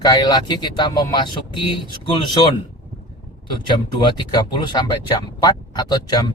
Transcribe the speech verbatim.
Sekali lagi kita memasuki school zone. Itu jam dua tiga puluh sampai jam empat atau jam